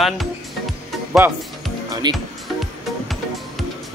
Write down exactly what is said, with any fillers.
dan buff. Nah, ini